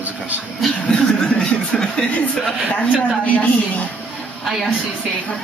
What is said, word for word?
難しい。だんだん怪しい。怪しい性格。